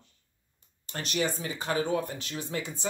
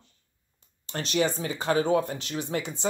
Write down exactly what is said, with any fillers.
and she asked me to cut it off, and she was making such